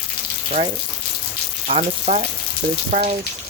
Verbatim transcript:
right? On the spot for this price.